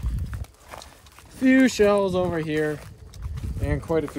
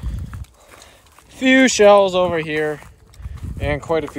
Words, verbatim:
Few shells over here and quite a few